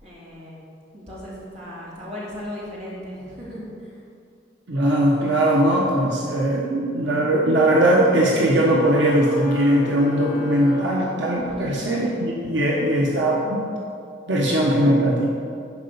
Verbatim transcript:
Eh, entonces está, está bueno, es algo diferente. Claro, claro, no, pues eh, la, la verdad es que yo no podría distinguir entre un documental tal per se y, y- y esta versión que me platica.